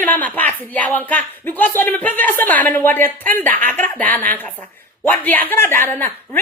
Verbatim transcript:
my party ya wanka because when me pese ma me no what the tender agrada na ankasa what the agrada na